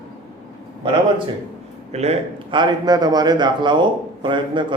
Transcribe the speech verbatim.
બરાબર છે. એટલે આ રીતના તમારે દાખલાઓ પ્રયત્ન